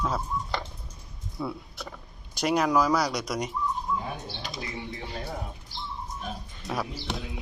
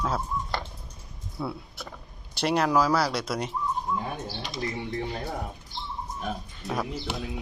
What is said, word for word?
นะครับใช้งานน้อยมากเลยตัวนี้นะเดี๋ยวนะลืมลืมอะไรเปล่านะครับ